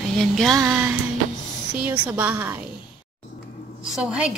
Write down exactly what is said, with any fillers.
Ayan guys, see you sa bahay. So hi